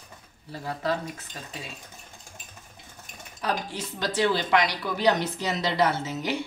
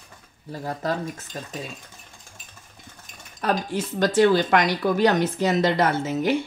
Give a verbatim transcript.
लगातार मिक्स करते रहें। अब इस बचे हुए पानी को भी हम इसके अंदर डाल देंगे।